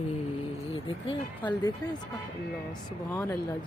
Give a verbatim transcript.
ये देख रहे हैं फल, देख रहे हैं इसका। अल्लाह सुभान अल्लाह।